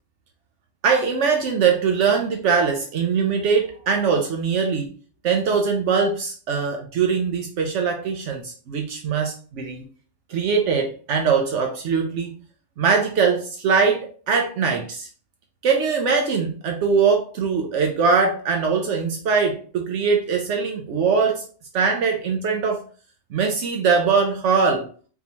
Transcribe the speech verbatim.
I imagine that to learn the palace illuminate and also nearly ten thousand bulbs uh, during the special occasions which must be created and also absolutely magical slide at nights. Can you imagine uh, to walk through a guard and also inspired to create a selling walls standard in front of Messi the Ball Hall